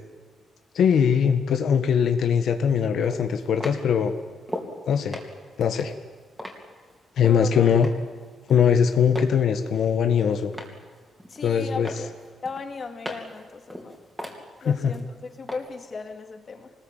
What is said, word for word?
Sí, pues aunque la inteligencia también abre bastantes puertas, pero no sé, no sé. Además que uno, uno a veces como que también es como vanidoso. Sí, Entonces, a veces pues, la vanidad me gana, entonces no. Lo siento, soy superficial en ese tema.